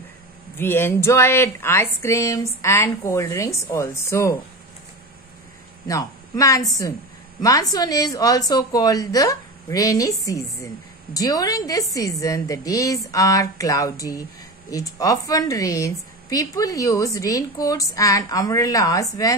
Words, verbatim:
We enjoyed ice creams and cold drinks also. Now, monsoon. Monsoon is also called the rainy season. During this season, the days are cloudy. It often rains. People use raincoats and umbrellas when